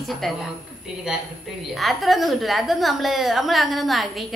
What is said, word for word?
അത്രയൊന്നും കിട്ടില്ല. അതൊന്നും നമ്മള് നമ്മൾ അങ്ങനെയൊന്നും ആഗ്രഹിക്കണം.